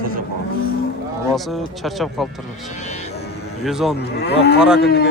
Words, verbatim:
Burası çarşaf kaltırırsa. yüz on bin. Bak para